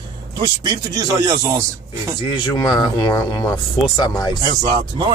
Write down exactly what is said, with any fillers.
do espírito de Isaías onze. Exige uma, uma, uma força a mais. Exato. Não